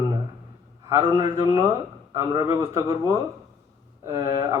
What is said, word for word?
না। হারুনের জন্য আমরা ব্যবস্থা করব